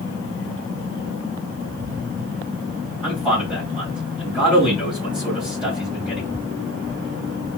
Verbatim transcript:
I'm fond of that cunt, and God only knows what sort of stuff he's been getting.